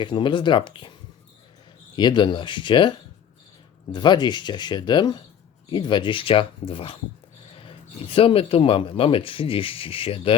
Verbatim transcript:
Jak numer zdrabki. jedenaście, dwadzieścia siedem i dwadzieścia dwa. I co my tu mamy? Mamy trzydzieści siedem.